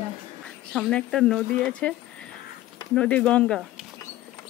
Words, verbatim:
সামনে একটা নদী আছে, নদী গঙ্গা।